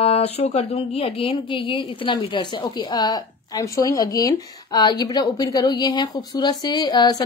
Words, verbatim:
Show कर दूंगी again कि ये इतना मीटर्स है। Okay, I am showing again. ये बेटा ओपन करो, ये है खूबसूरत से